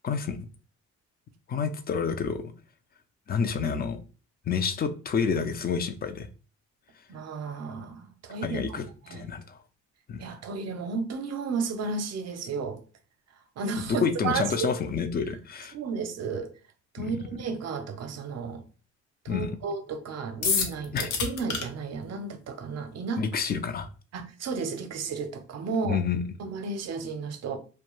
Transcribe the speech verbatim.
こないっすん、こないっつったらあれだけど、なんでしょうね、あの、飯とトイレだけすごい心配で、ああ、トイレも海外行くってね。なると。うん。いや、トイレも本当日本は素晴らしいですよ。あの、どこ行ってもちゃんと素晴らしい。してますもんね、トイレ。そうです。トイレメうん。ーカーとか、その、うん。東京とか、リンナイと、リンナイじゃないや、なんだったかな、稲、リクシルかな。あ、そうです、リクシルとかも、うんうん。マレーシア人の人